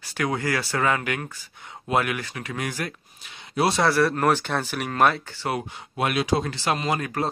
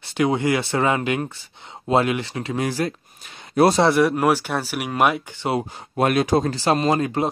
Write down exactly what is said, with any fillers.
still hear your surroundings while you're listening to music. It also has a noise cancelling mic, so while you're talking to someone, it blocks